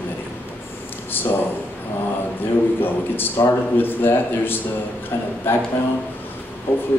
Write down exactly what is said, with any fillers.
So uh, there we go. We'll get started with that. There's the kind of background. Hopefully